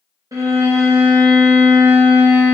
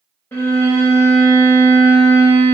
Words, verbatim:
(no speech)